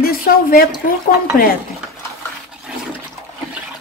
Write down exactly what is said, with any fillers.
dissolver por completo.